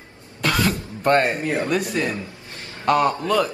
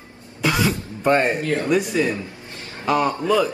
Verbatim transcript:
But yeah, listen, uh, look,